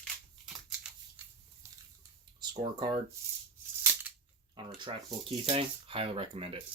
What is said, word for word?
Scorecard on a retractable key thing. Highly recommend it.